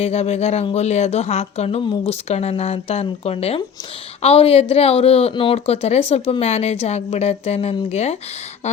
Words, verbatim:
ಬೇಗ ಬೇಗ ರಂಗೋಲಿ ಅದು ಹಾಕ್ಕೊಂಡು ಮುಗಿಸ್ಕೊಳ್ಳೋಣ ಅಂತ ಅಂದ್ಕೊಂಡೆ. ಅವ್ರು ಎದ್ರೆ ಅವರು ನೋಡ್ಕೋತಾರೆ, ಸ್ವಲ್ಪ ಮ್ಯಾನೇಜ್ ಆಗಿಬಿಡತ್ತೆ ನನಗೆ.